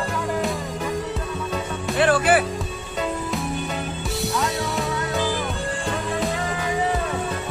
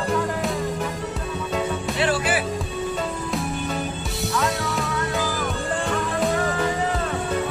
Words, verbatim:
oke. Ayo.